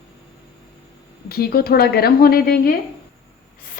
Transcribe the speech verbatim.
घी को थोड़ा गर्म होने देंगे।